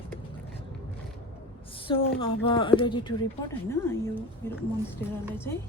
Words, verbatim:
so अब ready to report होइन यो मेरो मोन्स्टेरालाई चाहिँ